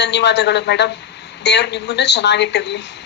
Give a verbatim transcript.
ಧನ್ಯವಾದಗಳು ಮೇಡಮ್. ದೇವ್ರು ನಿಮ್ಮನ್ನು ಚೆನ್ನಾಗಿಟ್ಟಿರ್ಲಿ.